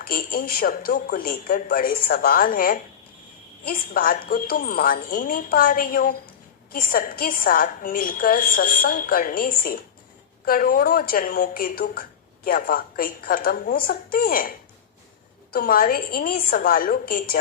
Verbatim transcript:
कि इन शब्दों को लेकर बड़े सवाल हैं। इस बात को तुम मान ही नहीं पा रही हो कि सबके साथ मिलकर सत्संग करने से करोड़ों जन्मों के दुख क्या वाकई खत्म हो सकते हैं? तुम्हारे इन्हीं सवालों के